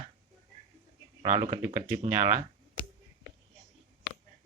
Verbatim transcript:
lalu kedip-kedip nyala.